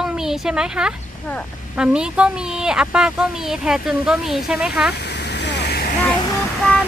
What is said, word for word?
ต้องมีใช่ไหมคะมัมมี่ก็มีอาป้าก็มีแทจุนก็มีใช่ไหมคะได้ที่ก็